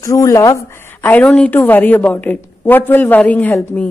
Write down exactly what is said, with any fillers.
true love, I don't need to worry about it. What will worrying help me?